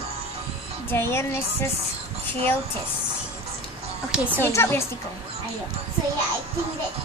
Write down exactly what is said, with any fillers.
Dionysus Chiotis. Okay, so you drop your sticker. I know. So yeah, I think that